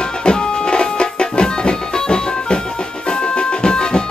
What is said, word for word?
(no speech)